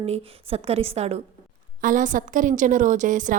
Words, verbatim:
సత్కరిస్తాడు. అలా సత్కరించిన రోజే శ్రవణ్